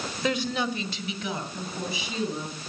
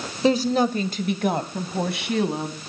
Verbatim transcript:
There's nothing to be got from poor Sheila.